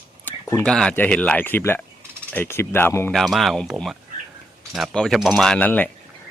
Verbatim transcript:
คุณก็อาจจะเห็นหลายคลิปแล้วไอ้คลิปด่ามงดราม่าของผมอะนะครับก็จะประมาณนั้นแหละ